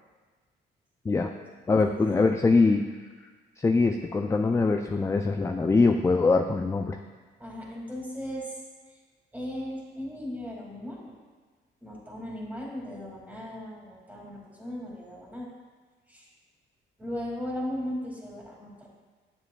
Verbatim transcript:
Ya. A ver, pues, a ver, seguí, seguí este, contándome a ver si una de esas la, la vi o puedo dar con el nombre. Ajá, entonces el, el niño era un humano. Mataba a un animal, no le daba nada, mataba a una persona, no le daba nada. Luego la mamá empezó a ver a matar.